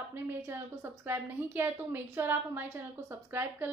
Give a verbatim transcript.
आपने मेरे चैनल को सब्सक्राइब नहीं किया है तो मेक श्योर आप हमारे चैनल को सब्सक्राइब कर